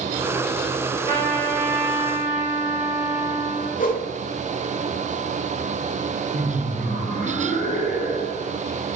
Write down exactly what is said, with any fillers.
(no speech)